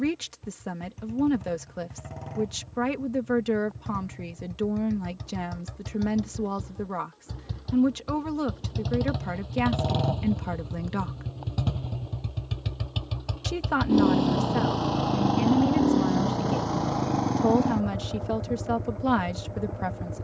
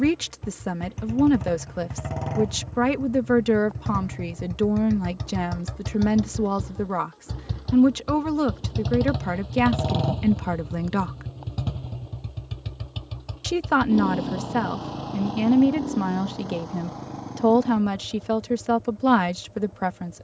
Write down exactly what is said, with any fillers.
reached the summit of one of those cliffs, which, bright with the verdure of palm trees, adorned like gems the tremendous walls of the rocks, and which overlooked the greater part of Gascony and part of Languedoc. She thought not of herself, and the animated smile she gave him told how much she felt herself obliged for the preference